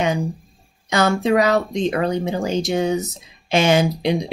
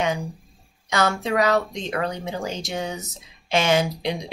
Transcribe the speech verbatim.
and um, throughout the early Middle Ages and in